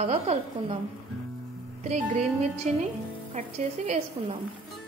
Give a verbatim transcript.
బాగా కలుపుకుందాం. Three green మిర్చిని cut చేసి వేసుకుందాం.